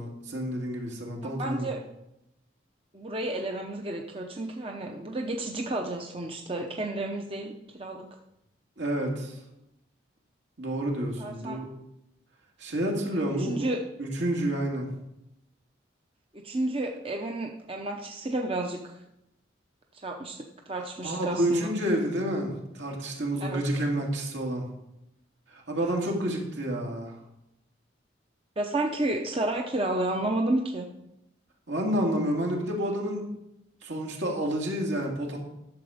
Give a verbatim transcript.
Senin dediğin gibi istemem. Tam Bence burayı elememiz gerekiyor. Çünkü hani burada geçici kalacağız sonuçta. Kendi evimiz değil, kiralık. Evet. Doğru diyorsun. İstersen Bu şey hatırlıyor musun? üçüncü Üçüncü aynen. üçüncü evin emlakçısıyla birazcık şey yapmıştık, tartışmıştık Aa, bu aslında. üçüncü evdi değil mi? Tartıştığımız o gıcık Evet. emlakçısı olan. Abi adam çok gıcıktı ya. Ya sanki saray kiralıyor, anlamadım ki. Ben de anlamıyorum. Hani bir de bu adamın sonuçta alıcıyız yani. Pot